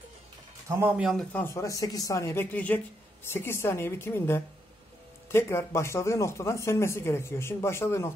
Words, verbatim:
Tamamı yandıktan sonra sekiz saniye bekleyecek. sekiz saniye bitiminde tekrar başladığı noktadan sönmesi gerekiyor. Şimdi başladığı nokta